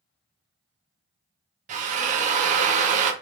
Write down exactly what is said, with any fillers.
(no speech)